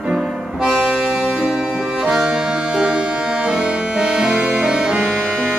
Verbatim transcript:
(no speech)